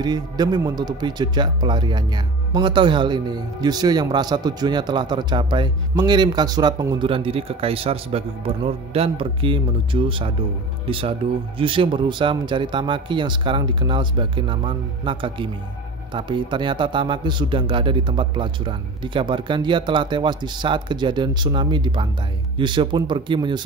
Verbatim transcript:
diri demi menutupi jejak pelariannya. Mengetahui hal ini, Yusio yang merasa tujuannya telah tercapai mengirimkan surat pengunduran diri ke kaisar sebagai gubernur dan pergi menuju Sado. Di Sado, Yusio berusaha mencari Tamaki yang sekarang dikenal sebagai nama Nakagami. Tapi ternyata Tamaki sudah nggak ada di tempat pelacuran. Dikabarkan dia telah tewas di saat kejadian tsunami di pantai. Yusio pun pergi menyusul